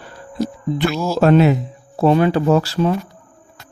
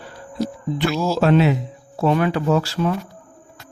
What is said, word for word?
જુઓ અને કોમેન્ટ બોક્સમાં